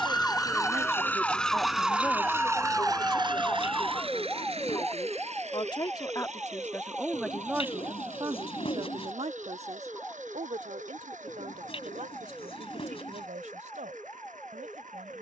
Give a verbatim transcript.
are traits or aptitudes that are already largely and profoundly concerned in the life process, or that are intimately bound up with the life history of a particular racial stock. Horrific one